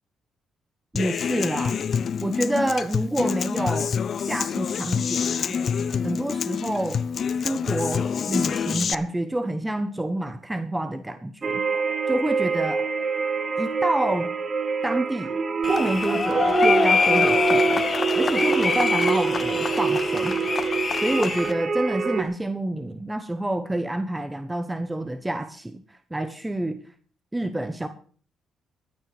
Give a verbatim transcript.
也是啦，我觉得如果没有假期长点，很多时候出国旅行感觉就很像走马看花的感觉，就会觉得一到当地过没多久就要飞回去，而且就没有办法好好的放松。所以我觉得真的是蛮羡慕你那时候可以安排两到三周的假期来去日本小